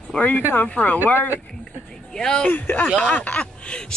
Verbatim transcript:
Where you come from? Work? Yo, yo.